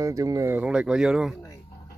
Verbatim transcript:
Chung không lệch bao nhiêu đúng không?